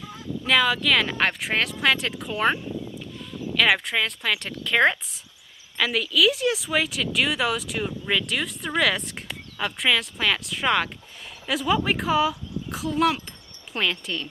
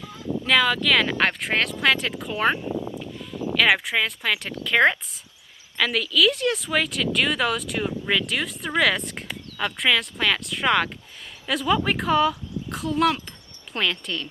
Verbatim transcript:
Now again, I've transplanted corn and I've transplanted carrots, and the easiest way to do those to reduce the risk of transplant shock is what we call clump planting.